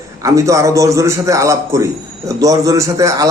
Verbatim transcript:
আমি তো আরো দশ জনের সাথে আলাপ করি, দশ জনের সাথে আলাপ